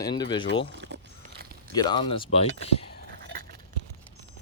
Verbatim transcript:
individual get on this bike